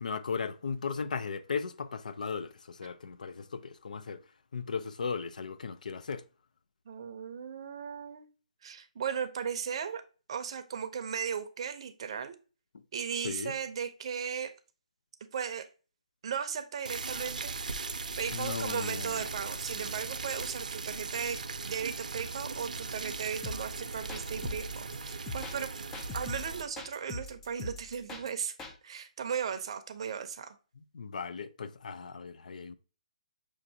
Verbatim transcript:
me va a cobrar un porcentaje de pesos para pasarlo a dólares. O sea, que me parece estúpido. Es como hacer un proceso doble, es algo que no quiero hacer. Ah, bueno, al parecer, o sea, como que medio busqué literal y Sí, dice de que puede, no acepta directamente PayPal como método de no. pago. Sin embargo, puede usar tu tarjeta de débito PayPal o tu tarjeta de débito Mastercard Visa y PayPal. Pues, pero al menos nosotros en nuestro país no tenemos eso. Está muy avanzado, está muy avanzado. Vale, pues a ver, ahí hay